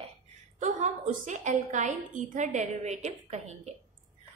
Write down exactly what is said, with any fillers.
तो हम उसे एल्काइल ईथर डेरिवेटिव कहेंगे।